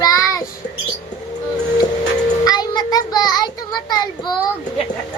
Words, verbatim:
Brush. Ay, mataba. Ay, tumatalbog.